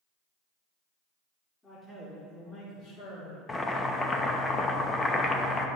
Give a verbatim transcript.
I tell you, we'll make a survey.